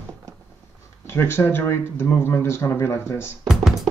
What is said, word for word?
To exaggerate, the movement is going to be like this.